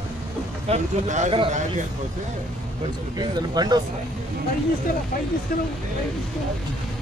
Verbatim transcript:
బండి వస్తుంది.